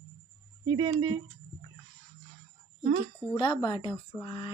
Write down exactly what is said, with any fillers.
ఇదేంది? ఇది కూడా బటర్ఫ్లై.